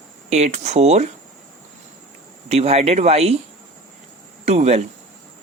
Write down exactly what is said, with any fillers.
eighty-four divided by twelve.